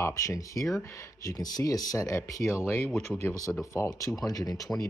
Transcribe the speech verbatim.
option here, as you can see, is set at P L A, which will give us a default two hundred twenty